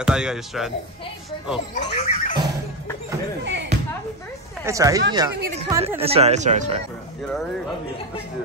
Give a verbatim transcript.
I thought you got your strand. Hey, birthday. Oh. Hey, happy birthday. It's alright. You're not yeah. giving me the content. It's alright. It's alright. It's alright. Get already. Love you. Let's do it.